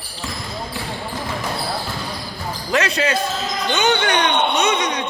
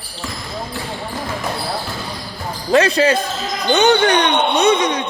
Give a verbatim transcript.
Licious loses, loses